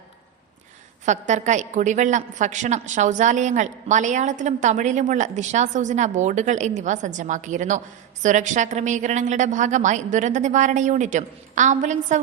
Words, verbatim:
ഭക്തർക്കായി കുടിവെള്ളം, ഭക്ഷണം, ശൌചാലയങ്ങൾ, മലയാളത്തിലും തമിഴിലുമുള്ള ദിശാസൂചന ബോർഡുകൾ എന്നിവ സജ്ജമാക്കിയിരുന്നു. സുരക്ഷാ ക്രമീകരണങ്ങളുടെ ഭാഗമായി ദുരന്ത നിവാരണ യൂണിറ്റും ആംബുലൻസ്